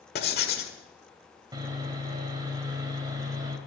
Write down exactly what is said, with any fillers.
(no speech)